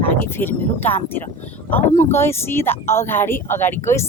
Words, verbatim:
भागेँ फेरि मेरो कामतिर। अब म गएँ सिधा अगाडि अगाडि गएँ